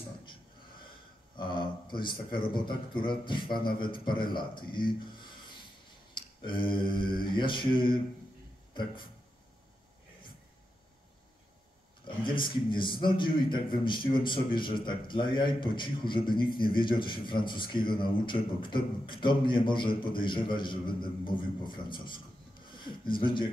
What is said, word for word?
stać. A to jest taka robota, która trwa nawet parę lat. I yy, ja się tak angielski mnie znudził i tak wymyśliłem sobie, że tak dla jaj, po cichu, żeby nikt nie wiedział, to się francuskiego nauczę, bo kto, kto mnie może podejrzewać, że będę mówił po francusku. Więc będzie